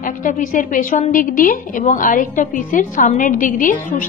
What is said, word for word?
একটা পিসের পেছন দিক দিয়ে এবং আরেকটা পিসের সামনের দিক দিয়ে সুচ